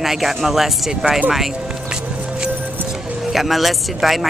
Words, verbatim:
I got molested by my got molested by my